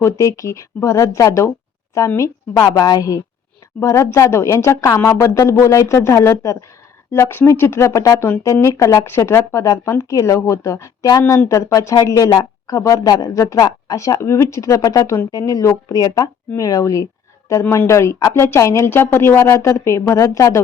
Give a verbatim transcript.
होते की भरत जाधवचा मी बाबा आहे. भरत जाधव यांच्या कामाबद्दल बोलायचं झालं तर लक्ष्मी चित्रपटातून त्यांनी कलाक्षेत्रात पदार्पण केलं होतं. त्यानंतर पछाडलेला, खबरदार, जत्रा अशा विविध चित्रपटातून त्यांनी लोकप्रियता मिळवली. तर मंडळी, आपल्या चॅनेलच्या परिवारातर्फे भरत जाधव